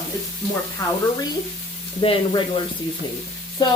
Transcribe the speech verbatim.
it's more powdery than regular seasoning.